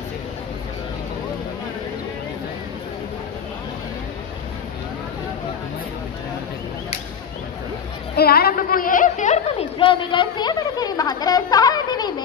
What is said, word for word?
ඒ ආරම්භ වූයේ සියලුම මිත්‍රෝ මිලන් සියවර කිරීම හතර සහාය දෙවීම